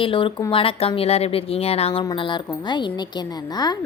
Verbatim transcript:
எல்லோருக்கும் வணக்கம். எல்லோரும் எப்படி இருக்கீங்க? நாங்களும் ரொம்ப நல்லா இருக்கோங்க. இன்றைக்கி என்னென்னா